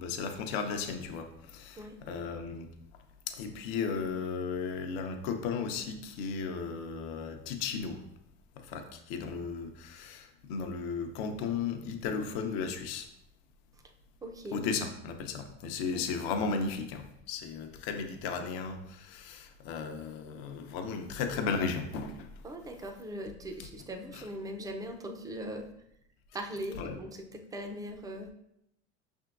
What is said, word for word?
C'est la frontière alsacienne, tu vois. Oui. Euh, et puis, euh, il a un copain aussi qui est euh, Ticino, enfin, qui est dans le, dans le canton italophone de la Suisse. Okay. Au Tessin, on appelle ça. Et c'est, c'est vraiment magnifique. Hein. C'est très méditerranéen. Euh, vraiment une très très belle région. Oh, d'accord. Je, je t'avoue, je n'en ai même jamais entendu euh, parler. Ouais. Donc, c'est peut-être pas la meilleure... Euh...